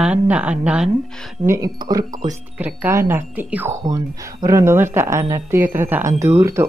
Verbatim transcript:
na anan ni ikurkus ti kreka na ti ihun rono ta ana ti trata andur to